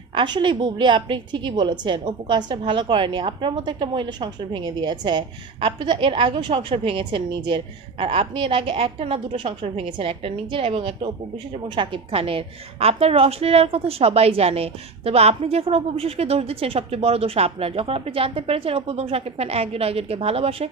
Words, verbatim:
আসলেই বুবলি, আপনি ঠিকই বলেছেন, অপু কাজটা ভালো করেনি। আপনার মতো একটা মহিলা সংসার ভেঙে দিয়েছে। আপনি তো এর আগেও সংসার ভেঙেছেন নিজের, আর আপনি এর আগে একটা না দুটো সংসার ভেঙেছেন, একটা নিজের এবং একটা অপু বিশ্বাস এবং শাকিব খানের। আপনার রসলীলার কথা সবাই জানে, তবে আপনি যখন অপু বিশ্বাসকে দোষ দিচ্ছেন সবচেয়ে বড় দোষ আপনার। যখন আপনি জানতে পেরেছেন অপু এবং শাকিব খান একজন একজনকে ভালোবাসে,